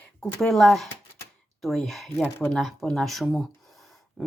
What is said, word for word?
Купила той, як вона по-нашому,